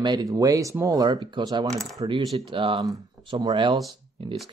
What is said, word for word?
I made it way smaller because I wanted to produce it um, somewhere else. In this